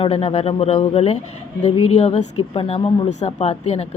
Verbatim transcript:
உடனே வரும் உறவுகளே இந்த வீடியோவை ஸ்கிப் பண்ணாமல் முழுசாக பார்த்து எனக்கு